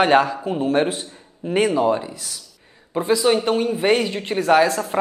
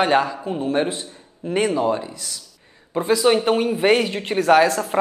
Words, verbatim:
trabalhar com números menores. Professor, então, em vez de utilizar essa frase,